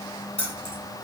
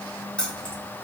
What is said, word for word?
(no speech)